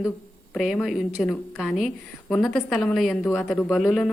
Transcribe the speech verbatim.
ప్రేమ యుంచెను. కానీ ఉన్నత స్థలముల యందు అతడు బలులను